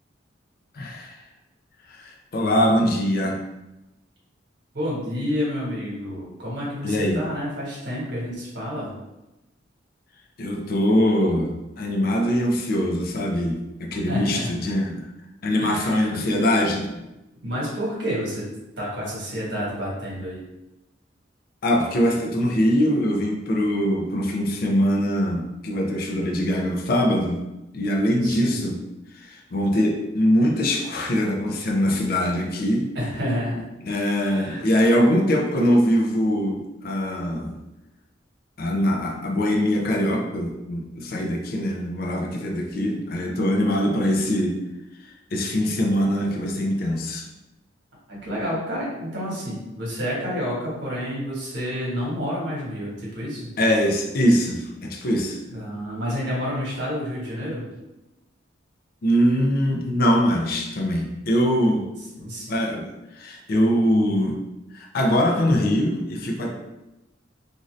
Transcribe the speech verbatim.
Olá, bom dia. Bom dia, meu amigo. Como é que E você tá, aí? né? Faz tempo que a gente se fala. Eu tô animado e ansioso, sabe? Aquele misto de animação e ansiedade. Mas por que você tá com essa ansiedade batendo aí? Ah, porque eu eu tô no Rio, eu vim pro, pro um fim de semana que vai ter o show da Lady Gaga no sábado, e além disso, vão ter muitas coisas acontecendo na cidade aqui. É, e aí, há algum tempo que eu não vivo a, a, na- a boemia carioca, eu eu saí daqui, né? Morava aqui, saí daqui. Aí eu tô animado para esse, esse fim de semana que vai ser intenso. Ah, que legal, cara. Então, assim, você é carioca, porém você não mora mais no Rio, é tipo isso? É, isso, isso, é tipo isso. Ah, mas ainda mora no estado do Rio de Janeiro? Hum, não mais também. Eu, Sim, sim. é, eu agora tô no Rio e fico